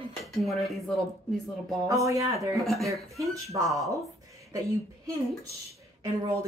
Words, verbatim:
And what are these little these little balls? Oh yeah, they're they're pinch balls that you pinch and roll